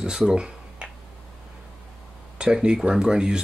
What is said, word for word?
This little technique where I'm going to use